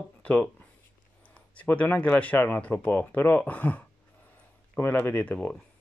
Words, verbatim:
si potevano anche lasciare un altro po', però come la vedete voi.